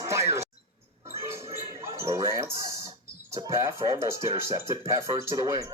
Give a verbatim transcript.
Fires. Lawrence to Peff, almost intercepted. Peffer to the wing.